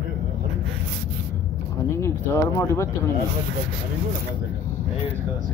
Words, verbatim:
Haningin, dağırma ribat tekniği.